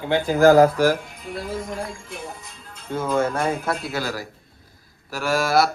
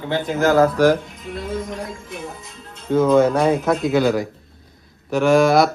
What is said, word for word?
Matching झालं असतं. नाही खाकी कलर आहे तर